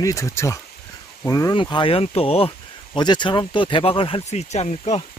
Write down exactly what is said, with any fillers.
좋죠. 오늘은 과연 또 어제처럼 또 대박을 할 수 있지 않을까?